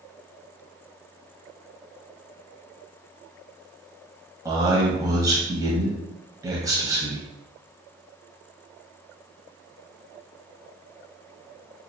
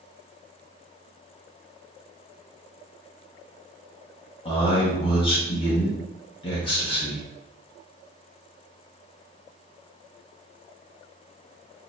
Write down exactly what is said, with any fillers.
I was in ecstasy.